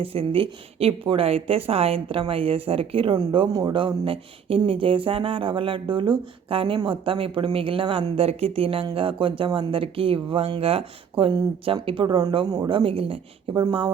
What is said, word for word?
చేసింది. ఇప్పుడైతే సాయంత్రం అయ్యేసరికి రెండో మూడో ఉన్నాయి. ఇన్ని చేశాను రవ్వ లడ్డూలు, కానీ మొత్తం ఇప్పుడు మిగిలినవి అందరికీ తినంగా కొంచెం అందరికీ ఇవ్వంగా కొంచెం ఇప్పుడు రెండో మూడో మిగిలినాయి. ఇప్పుడు మా